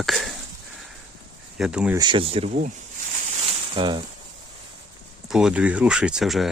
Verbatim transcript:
Так, я думаю, що зірву. Плодові груші це вже